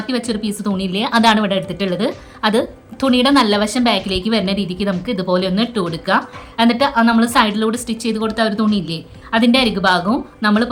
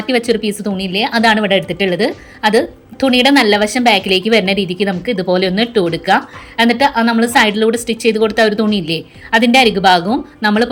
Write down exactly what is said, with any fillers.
മാറ്റി വെച്ചൊരു പീസ് തുണിയില്ലേ, അതാണ് ഇവിടെ എടുത്തിട്ടുള്ളത്. അത് തുണിയുടെ നല്ല വശം ബാക്കിലേക്ക് വരുന്ന രീതിക്ക് നമുക്ക് ഇതുപോലെ ഒന്ന് ഇട്ട് കൊടുക്കാം. എന്നിട്ട് നമ്മൾ സൈഡിലൂടെ സ്റ്റിച്ച് ചെയ്ത് കൊടുത്ത ഒരു തുണിയില്ലേ, അതിൻ്റെ അരികു ഭാഗവും നമ്മൾ